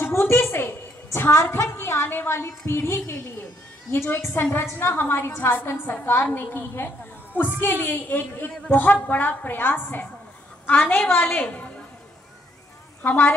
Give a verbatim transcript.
मजबूती से झारखंड की आने वाली पीढ़ी के लिए ये जो एक संरचना हमारी झारखंड सरकार ने की है उसके लिए एक एक बहुत बड़ा प्रयास है। आने वाले हमारे